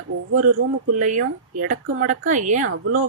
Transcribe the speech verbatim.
ஒவ்வொரு ரூமுக்குள்ளேயும் எடக்கு மடக்கா ஏன் அவ்வளோ